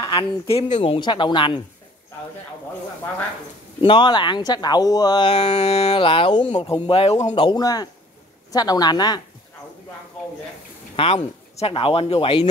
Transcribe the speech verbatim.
Anh kiếm cái nguồn sát đậu nành. Nó là ăn sát đậu là uống một thùng bê uống không đủ nữa. Sát đậu nành á. Không, sát đậu anh vô quậy